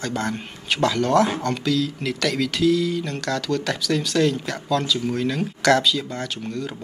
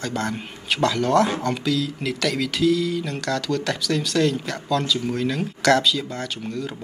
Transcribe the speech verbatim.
ឲ្យបានច្បាស់លាស់អំពីនីតិវិធីនិងការធ្វើតេស្តផ្សេងៗពាក់ព័ន្ធជាមួយនឹងការព្យាបាលជំងឺ